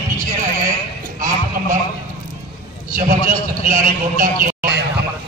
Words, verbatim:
पीछे रह गए। आठ नंबर जबरदस्त खिलाड़ी गोड्डा की